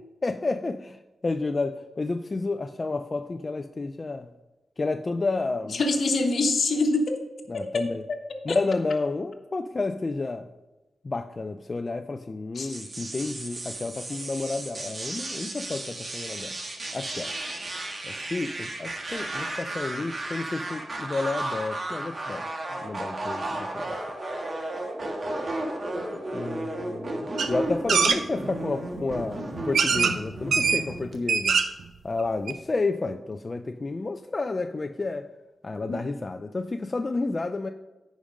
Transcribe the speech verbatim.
É verdade. Mas eu preciso achar uma foto em que ela esteja. Que ela é toda. Que ela esteja vestida. Não, também. Não, não, não. Uma foto que ela esteja bacana pra você olhar e falar assim: hum, entendi. Aqui ela tá com o namorado dela. É a única foto que ela tá com o namorado dela. Aqui, ó. Aqui, acho que vou passar o link, eu não sei se o dela é aberto. Não, vou te mandar um pouco. E eu até falei, como é que vai ficar com a, com a portuguesa? Eu nunca fiquei com a portuguesa. Aí ela, não sei, pai, então você vai ter que me mostrar, né, como é que é. Aí ela dá risada. Então fica só dando risada, mas